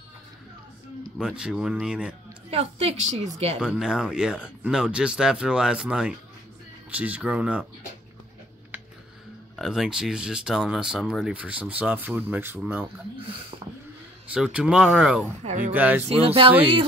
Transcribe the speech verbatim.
But she wouldn't eat it. Look how thick she's getting. But now, yeah. No, just after last night, she's grown up. I think she's just telling us I'm ready for some soft food mixed with milk. So tomorrow, Everybody you guys will see.